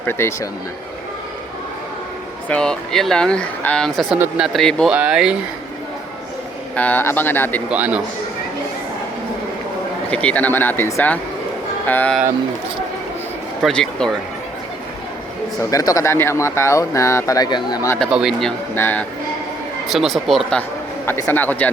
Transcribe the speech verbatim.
Interpretation. So, yun lang. Ang sasunod na tribo ay uh, abangan natin kung ano. Makikita naman natin sa um, projector. So, ganito kadami ang mga tao na talagang mga dabawin nyo na sumusuporta. At isa na ako dyan.